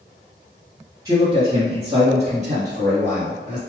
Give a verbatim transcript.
She looked at him in silent contempt for a while, as